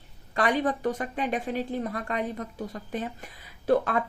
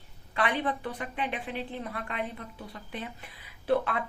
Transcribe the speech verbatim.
काली भक्त हो सकते हैं, डेफिनेटली महाकाली भक्त हो सकते हैं। तो आप